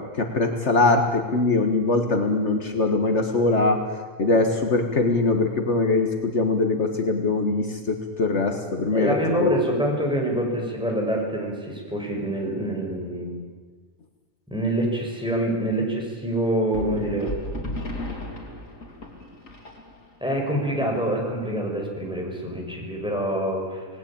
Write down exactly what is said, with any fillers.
che apprezza l'arte, quindi ogni volta non, non ci vado mai da sola ed è super carino perché poi magari discutiamo delle cose che abbiamo visto e tutto il resto. Per me e la mia paura è soltanto che ogni volta che si parla d'arte non si sfoci nel, nel, nell'eccessivo, nell'eccessivo, come dire, è complicato, è complicato da esprimere questo principio, però